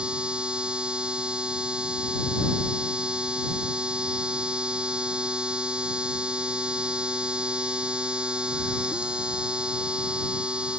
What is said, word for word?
(no speech)